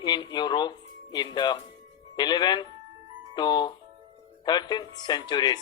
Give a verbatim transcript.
in Europe in the eleventh to thirteenth centuries.